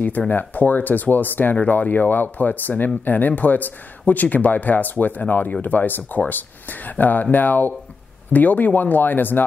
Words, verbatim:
Ethernet port, as well as standard audio outputs and, in, and inputs, which you can bypass with an audio device, of course. Uh, now, the O B one line is not